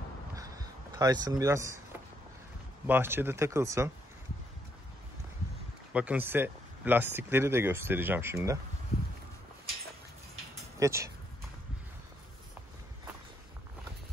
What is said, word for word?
Tyson biraz bahçede takılsın. Bakın size lastikleri de göstereceğim şimdi. Geç.